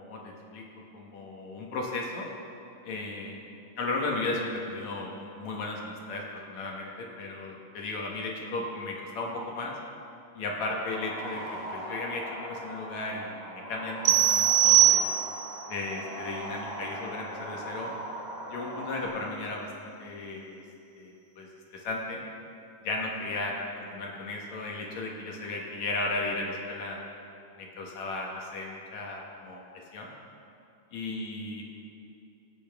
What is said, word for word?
¿Cómo te explico? Como un proceso, eh, a lo largo de mi vida siempre he tenido muy buenas amistades, afortunadamente, pero te digo, a mí de chico me costaba un poco más, y aparte el hecho de que, pues, yo ya había hecho cosas en un lugar y me cambian completamente todo de de, este, de dinámica, y es volver a empezar de cero, llegó un punto en el que para mí ya era bastante, este, pues, estresante, ya no quería continuar con eso, el hecho de que yo sabía que ya era hora de ir a la escuela me causaba, no sé, mucha como presión, y